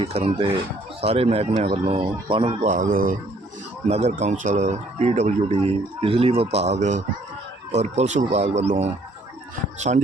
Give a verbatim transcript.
ਕਰਨ ਤੇ ਸਾਰੇ ਮਹਿਕਮਿਆਂ ਵੱਲੋਂ ਵਣ ਵਿਭਾਗ, ਨਗਰ ਕੌਂਸਲ, ਪੀ ਡਬਲਿਊ ਡੀ, ਬਿਜਲੀ ਵਿਭਾਗ ਔਰ ਪੁਲਿਸ ਵਿਭਾਗ ਵੱਲੋਂ ਸਾਂਝੇ